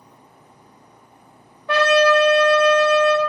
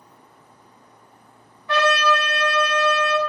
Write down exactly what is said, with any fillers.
(no speech)